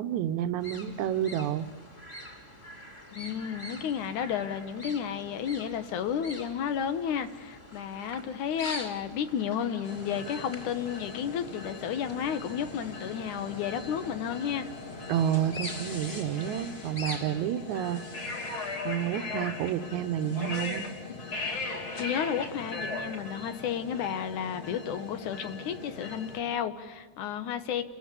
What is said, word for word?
miền Nam ba mươi tháng tư đồ. Ừ, mấy cái ngày đó đều là những cái ngày ý nghĩa lịch sử văn hóa lớn nha. Và tôi thấy là biết nhiều hơn về cái thông tin, về kiến thức về lịch sử văn hóa thì cũng giúp mình tự hào về đất nước mình hơn ha. Ờ, tôi cũng nghĩ vậy á. Còn bà bà biết uh, uh, quốc hoa của Việt Nam là gì không? Tôi nhớ là quốc hoa Việt Nam mình là hoa sen á bà, là biểu tượng của sự thuần khiết với sự thanh cao. uh, Hoa sen